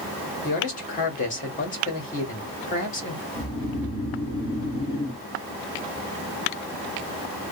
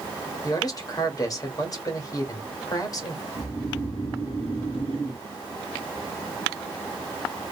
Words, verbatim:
The artist who carved this had once been a heathen, perhaps in...